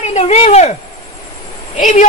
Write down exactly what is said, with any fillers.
in the river. If you